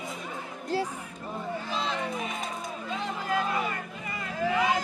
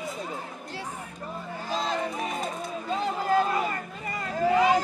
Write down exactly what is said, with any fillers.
Yes.